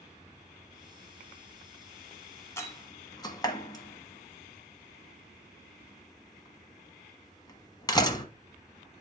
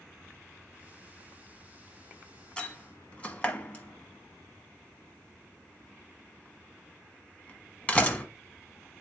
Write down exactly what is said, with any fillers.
(no speech)